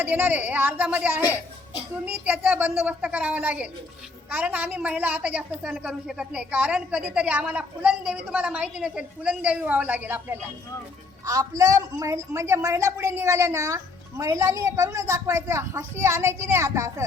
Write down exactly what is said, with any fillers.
देणारे हे अर्जामध्ये आहे, तुम्ही त्याचा बंदोबस्त करावा लागेल. कारण आम्ही महिला आता जास्त सहन करू शकत नाही. कारण कधीतरी आम्हाला फुलनदेवी, तुम्हाला माहिती नसेल, फुलनदेवी व्हावं लागेल आपल्याला. आपलं महिला म्हणजे महिला पुढे निघाल्या ना, महिलांनी हे करूनच दाखवायचं, हशी आणायची नाही आता असं.